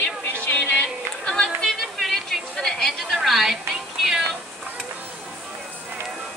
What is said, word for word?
Appreciate it. And let's save the food and drinks for the end of the ride. Thank you.